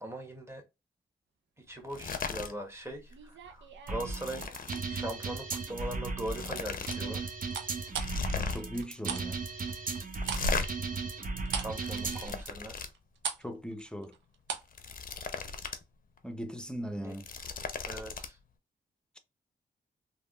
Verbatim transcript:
Ama yine içi boş biraz daha şey. Galatasaray şampiyonluk kutlamalarına Dua Lipa geldi diyorlar. Çok büyük iş olur ya. Şampiyonluk konserine. Çok büyük iş olur. Getirsinler yani. Evet.